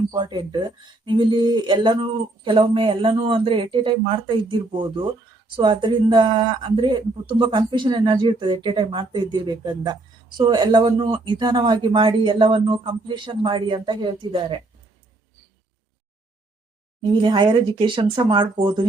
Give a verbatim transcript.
Important. ನೀವಿಲ್ಲಿ ಎಲ್ಲಾನು ಕೆಲವೊಮ್ಮೆ ಎಲ್ಲಾನು ಅಂದ್ರೆ ಎಟ್ ಎ ಟೈಮ್ ಮಾಡ್ತಾ ಇದ್ದಿರ್ಬೋದು. ಸೊ ಅದರಿಂದ ಅಂದ್ರೆ ತುಂಬಾ ಕನ್ಫ್ಯೂಷನ್ ಎನರ್ಜಿ ಇರ್ತದೆ ಎಟ್ ಎ ಟೈಮ್ ಮಾಡ್ತಾ ಇದ್ದಿರ್ಬೇಕಂತ. ಸೊ ಎಲ್ಲವನ್ನು ನಿಧಾನವಾಗಿ ಮಾಡಿ ಎಲ್ಲವನ್ನು ಕಂಪ್ಲೀಷನ್ ಮಾಡಿ ಅಂತ ಹೇಳ್ತಿದ್ದಾರೆ. ನೀವು ಇಲ್ಲಿ ಹೈಯರ್ ಎಜುಕೇಶನ್ ಸಹ ಮಾಡ್ಬೋದು.